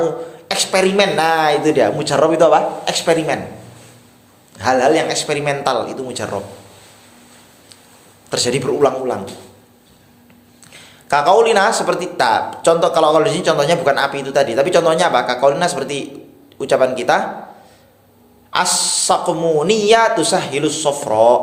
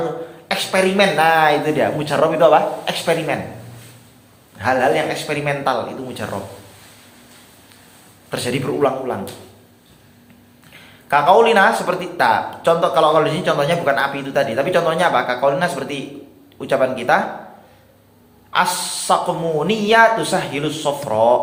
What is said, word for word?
eksperimen. Nah itu dia, mujarab itu apa? Eksperimen. Hal-hal yang eksperimental itu mujarab, terjadi berulang-ulang. Kakaulina seperti tak. Contoh kalau kalau di sini contohnya bukan api itu tadi, tapi contohnya apa? Kakaulina seperti ucapan kita, as-saqmu niyatu sahilus sofro.